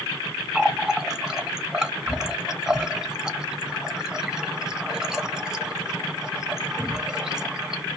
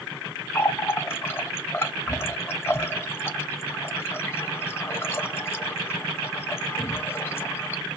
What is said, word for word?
(no speech)